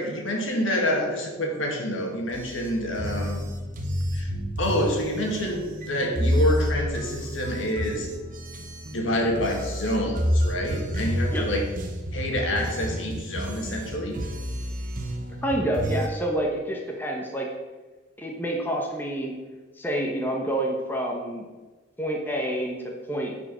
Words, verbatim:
You mentioned that, uh, just a quick question though, you mentioned, um, oh, so you mentioned that your transit system is divided by zones, right? And you have to like pay to access each zone essentially? Kind of, yeah. So like it just depends. Like it may cost me, say, you know, I'm going from point A to point